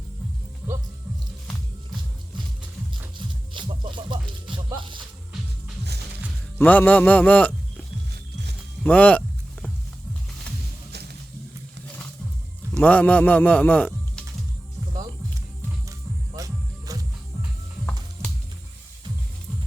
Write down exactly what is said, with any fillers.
Ma, ma, ma, ma. Ma. Ma, ma, ma, ma, ma.